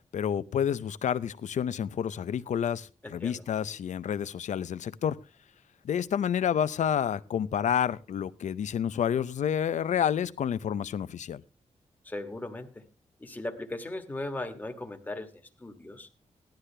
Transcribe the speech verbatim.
pero puedes buscar discusiones en foros agrícolas, Entiendo. revistas y en redes sociales del sector. De esta manera vas a comparar lo que dicen usuarios de- reales con la información oficial. Seguramente. Y si la aplicación es nueva y no hay comentarios ni estudios,